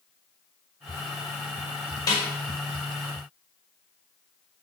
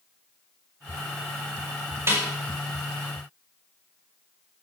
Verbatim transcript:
(no speech)